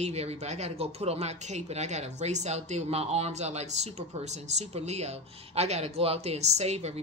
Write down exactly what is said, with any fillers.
Everybody, I gotta go put on my cape and I gotta race out there with my arms out like super person, super Leo. I gotta go out there and save everybody.